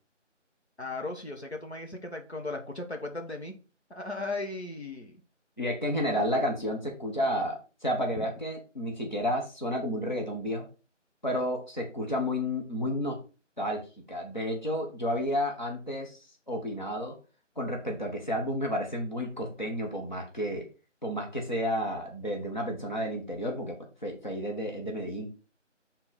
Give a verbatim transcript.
Ah, Rosy, yo sé que tú me dices que te- cuando la escuchas te acuerdas de mí. Ay. Y es que en general la canción se escucha, o sea, para que veas que ni siquiera suena como un reggaetón viejo, pero se escucha muy, muy nostálgica. De hecho, yo había antes opinado con respecto a que ese álbum me parece muy costeño, por más que, por más que sea de, de una persona del interior, porque pues Fe- Feid es de, es de Medellín.